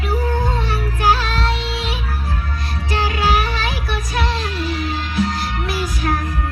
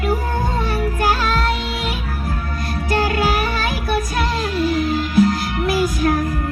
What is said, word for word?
ดวงใจจะร้ายก็ช่างไม่ช่าง